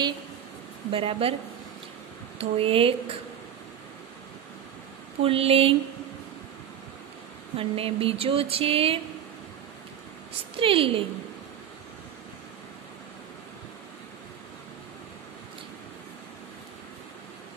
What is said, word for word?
बराबर। तो एक पुल्लिंग अने बीजो छे स्त्रीलिंग।